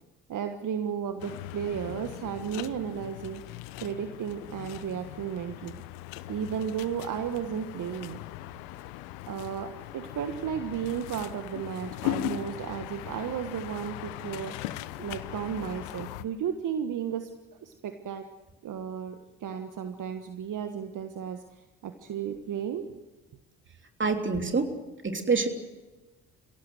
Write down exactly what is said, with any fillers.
Every move of the players had me analyzing, predicting, and reacting mentally, even though I wasn't playing. Uh, it felt like being part of the match, almost as if I was the one to throw like on myself. Do you think being a spectator uh, can sometimes be as intense as actually playing? I think so, especially